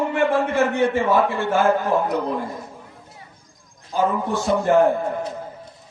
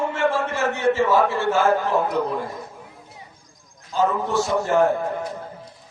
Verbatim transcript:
में बंद कर दिए थे, वहां के विधायक को हम लोगों ने, और उनको समझाया